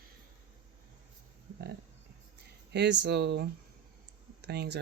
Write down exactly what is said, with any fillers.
But his little things are